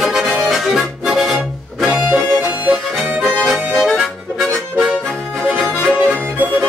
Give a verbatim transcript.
(no speech)